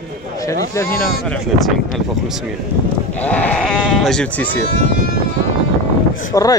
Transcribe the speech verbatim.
شاري ثلاثين ثلاثين ألف وخمسمية ما جبتي سير.